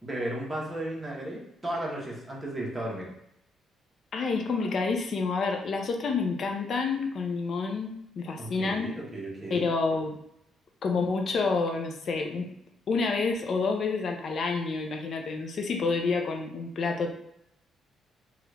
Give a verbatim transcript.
beber un vaso de vinagre todas las noches antes de irte a dormir. Ay, es complicadísimo. A ver, las ostras me encantan con limón, me Ok, fascinan, ok, ok. pero como mucho, no sé, una vez o dos veces al, al año, imagínate. No sé si podría con un plato